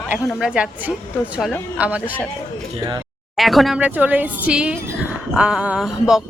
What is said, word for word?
এখন আমরা যাচ্ছি, তো চলো আমাদের সাথে। এখন আমরা চলে এসেছি বক